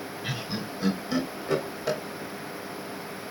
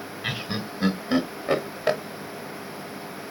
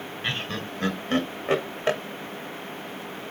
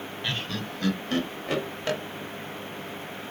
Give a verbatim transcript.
(no speech)